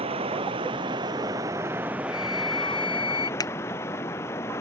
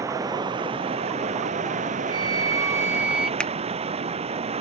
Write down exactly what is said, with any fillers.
(no speech)